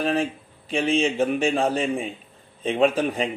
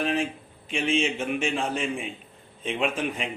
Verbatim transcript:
के लिए गंदे नाले में एक बर्तन फेंक